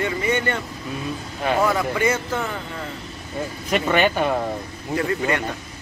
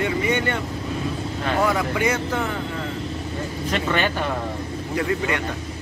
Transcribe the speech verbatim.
Vermelha, uhum. ah, hora é. preta. É. Ser preta? T V preta. Né?